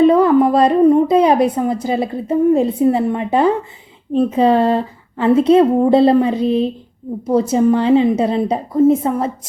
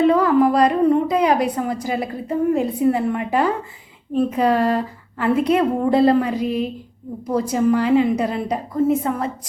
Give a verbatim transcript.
లో అమ్మవారు నూట యాభై సంవత్సరాల క్రితం వెలిసిందనమాట. ఇంకా అందుకే ఊడల మర్రి పోచమ్మ అని అంటారంట. కొన్ని సంవత్సరాలు